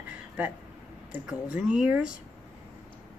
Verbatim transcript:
But the golden years,